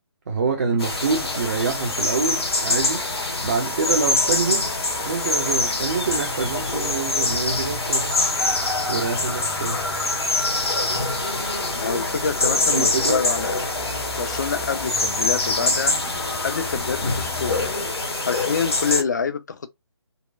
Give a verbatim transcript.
فهو كان المفروض يريحهم في الأول عادي، بعد كده لو احتاجوا ممكن يجوا، كان ممكن يحتاجوهم الفكرة كمان كان المفروض يعني برشلونة قبل التبديلات وبعدها. قبل التبديلات مفيش كورة حرفيا، كل اللعيبة بتاخد